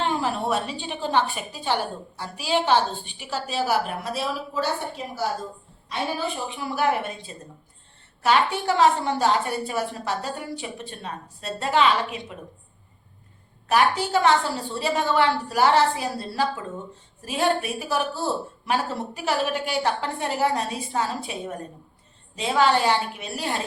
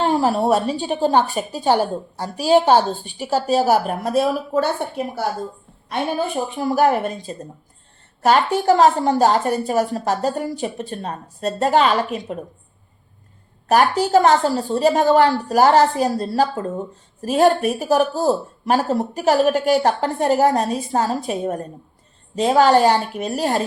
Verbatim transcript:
ఆత్మను వర్ణించుటకు నాకు శక్తి చాలదు. అంతేకాదు సృష్టికర్తగా బ్రహ్మదేవునికి కూడా శక్యం కాదు. ఆయనను సూక్ష్మముగా వివరించెదను. కార్తీక మాసమందు ఆచరించవలసిన పద్ధతులను చెప్పుచున్నాను, శ్రద్ధగా ఆలకింపుడు. కార్తీక మాసంలో సూర్యభగవానుడు తులారాశి అందు ఉన్నప్పుడు శ్రీహరి ప్రీతి కొరకు మనకు ముక్తి కలుగుటకై తప్పనిసరిగా నదీ స్నానం చేయవలెను. దేవాలయానికి వెళ్ళి హరి